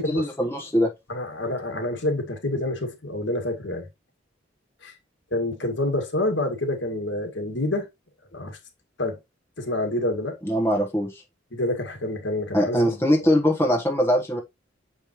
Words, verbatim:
اللي في النص ده. انا انا انا همشي لك بالترتيب اللي انا شفته او اللي انا فاكره يعني. كان كان فاندر سار، بعد كده كان كان ديدا. ما اعرفش طيب تسمع عن ديدا ولا لا؟ لا ما اعرفوش. ديدا ده كان كان كان انا مستنيك تقول بوفون عشان ما ازعلش.